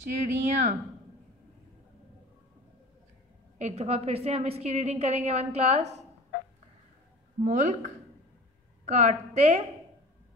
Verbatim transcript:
चिड़िया। एक दफ़ा फिर से हम इसकी रीडिंग करेंगे वन क्लास। मुल्क काटते